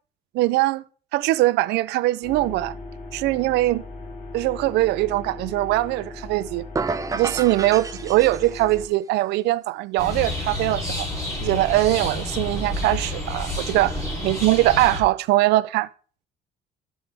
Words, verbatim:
每天他之所以把那个咖啡机弄过来，是因为就是会不会有一种感觉，就是我要没有这咖啡机，我就心里没有底。我有这咖啡机，哎，我一天早上摇这个咖啡的时候，就觉得，哎，我的新的一天开始了，我这个每天这个爱好成为了他。